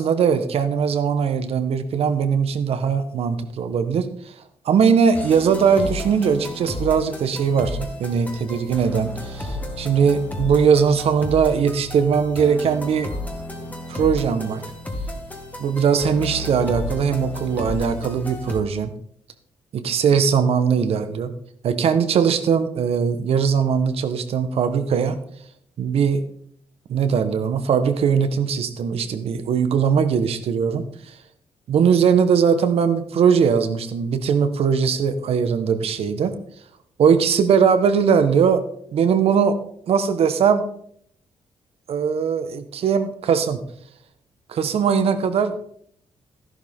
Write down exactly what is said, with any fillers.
Aslında da evet, kendime zaman ayırdığım bir plan benim için daha mantıklı olabilir. Ama yine yaza dair düşününce açıkçası birazcık da şey var beni tedirgin eden. Şimdi bu yazın sonunda yetiştirmem gereken bir projem var. Bu biraz hem işle alakalı hem okulla alakalı bir proje. İkisi eş zamanlı ilerliyor. Ya kendi çalıştığım, e, yarı zamanlı çalıştığım fabrikaya bir, ne derler ona, fabrika yönetim sistemi, işte bir uygulama geliştiriyorum. Bunun üzerine de zaten ben bir proje yazmıştım. Bitirme projesi ayarında bir şeydi. O ikisi beraber ilerliyor. Benim bunu nasıl desem, e, Ekim, Kasım. Kasım ayına kadar